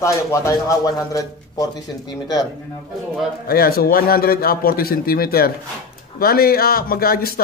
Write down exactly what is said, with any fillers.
Tayo, kuha tayo ng one hundred forty centimeter. Ayan, so one hundred forty centimeter. Bali, uh, mag-a-adjust